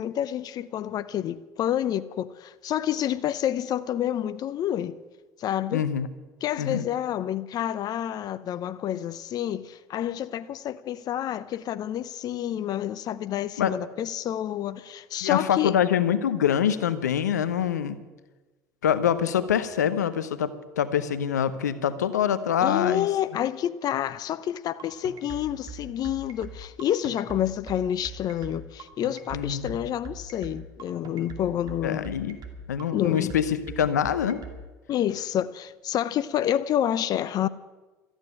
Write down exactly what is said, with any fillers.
Muita gente ficou com aquele pânico, só que isso de perseguição também é muito ruim, sabe? Uhum, Porque às vezes é uhum, ah, uma encarada, uma coisa assim, a gente até consegue pensar, ah, é porque ele tá dando em cima, ele não sabe dar em cima Mas da pessoa. e a Só faculdade que, é muito grande também, né? Não, pra- a pessoa percebe quando a pessoa tá, tá perseguindo ela, porque ele tá toda hora atrás. é, aí que tá, só que ele tá perseguindo, seguindo. Isso já começa a cair no estranho. E os papos Uhum. estranhos eu já não sei. Eu, um pouco É, no, aí, aí não, não no. especifica nada, né? Isso. Só que foi eu que eu acho errado.